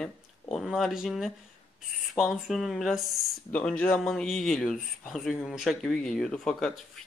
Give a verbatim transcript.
Onun haricinde süspansiyonun biraz da önceden bana iyi geliyordu. Süspansiyon yumuşak gibi geliyordu. Fakat